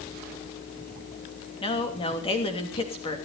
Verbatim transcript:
No, no, they live in Pittsburgh.